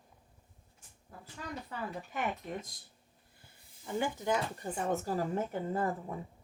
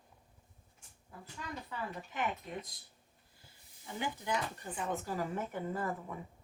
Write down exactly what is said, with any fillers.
I'm trying to find the package. I left it out because I was going to make another one.